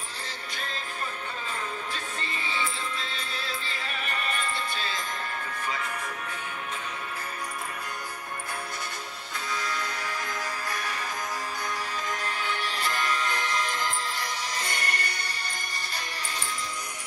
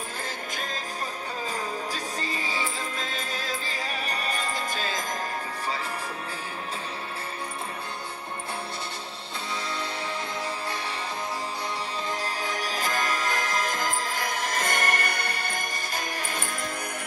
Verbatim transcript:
(no speech)